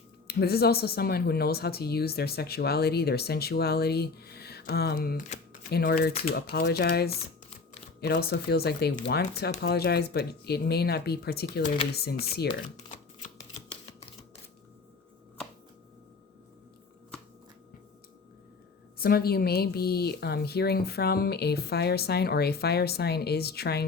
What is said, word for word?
But this is also someone who knows how to use their sexuality, their sensuality, um, in order to apologize. It also feels like they want to apologize, but it may not be particularly sincere. Some of you may be um, hearing from a fire sign, or a fire sign is trying